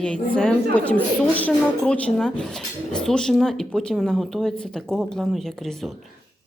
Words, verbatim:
Яйце, потім сушена, кручена, сушена, і потім вона готується такого плану, як різотто.